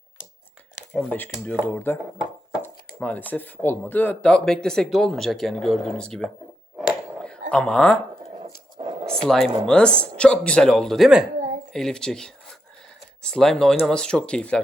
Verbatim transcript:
on beş gün diyordu orada. Maalesef olmadı. Daha beklesek de olmayacak yani gördüğünüz gibi. Ama slime'ımız çok güzel oldu değil mi? Evet. Elifcik. Slime'la oynaması çok keyifli.